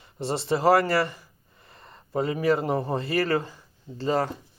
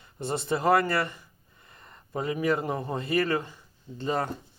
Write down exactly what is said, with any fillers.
застигання полімерного гелю для